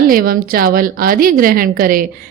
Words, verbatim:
एवं चावल आदि ग्रहण करें